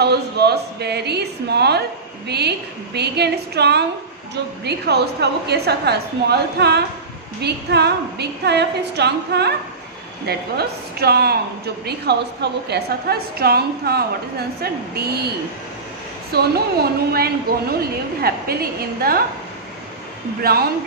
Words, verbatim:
House was very small, week, big and strong. जो brick house था वो कैसा था? स्मॉल था, वीक था, बिग था या फिर स्ट्रॉन्ग था? That was strong. जो ब्रिक हाउस था वो कैसा था? स्ट्रॉन्ग था। What is answer? D. Sonu, Monu and Gonu lived happily in the brown